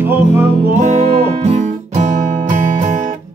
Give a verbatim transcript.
Oh, hello.